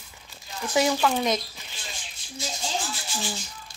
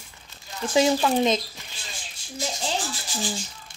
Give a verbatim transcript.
Ito yung pang neck. Leeg. Hmm.